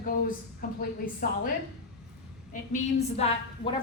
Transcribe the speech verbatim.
goes completely solid. It means that whatever